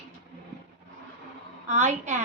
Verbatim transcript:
I am